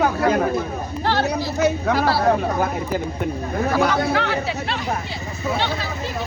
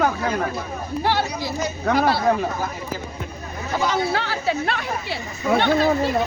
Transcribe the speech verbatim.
Gamla. Gamla gamla. Gamla.